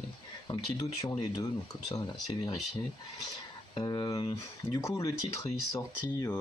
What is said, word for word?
un petit doute sur les deux, donc comme ça, voilà, c'est vérifié. Euh, du coup, le titre est sorti... Euh,